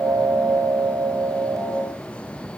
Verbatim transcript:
(no speech)